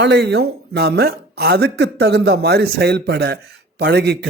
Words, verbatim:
நாளையும் நாம் அதுக்கு தகுந்த மாதிரி செயல்பட பழகிக்க